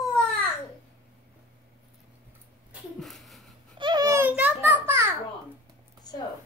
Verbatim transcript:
Wrong. Wrong. Wrong. So.